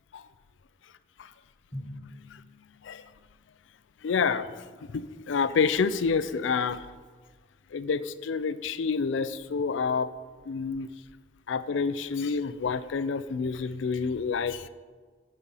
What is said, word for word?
Yeah, uh, patience, yes. Uh, dexterity, less so. Uh, mm, apparently, what kind of music do you like?